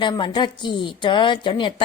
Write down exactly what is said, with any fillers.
但满这几这叫你